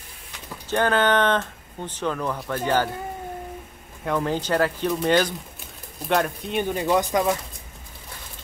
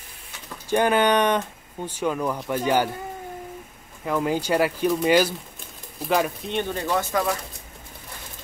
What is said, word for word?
Tcharam! Funcionou, rapaziada. Realmente era aquilo mesmo. O garfinho do negócio tava